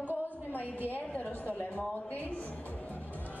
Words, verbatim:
Κόσμημα ιδιαίτερο στο λαιμό της.